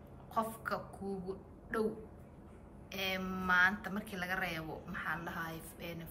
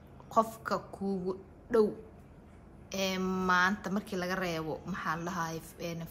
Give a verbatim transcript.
qofka kuugu dhow ee maanta markii laga reebo maxaa la dhahay